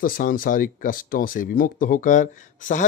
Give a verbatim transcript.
सांसारिक कष्टों से विमुक्त होकर सहज